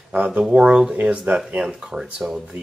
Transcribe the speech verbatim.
Uh, the world is that end card, so the